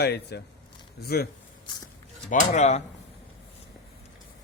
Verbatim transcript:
З багра.